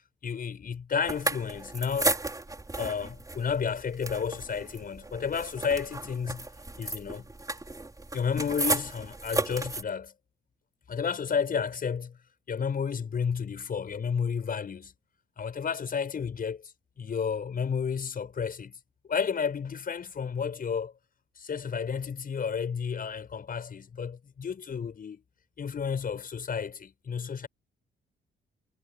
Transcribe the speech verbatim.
You, you, it- that influence now um, will now be affected by what society wants. Whatever society thinks is enough, your memories um, adjust to that. Whatever society accepts, your memories bring to the fore, your memory values. And whatever society rejects, your memories suppress it. While it might be different from what your sense of identity already uh, encompasses, but due to the influence of society, you know, social